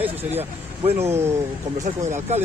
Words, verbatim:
Eso sería bueno conversar con el alcalde.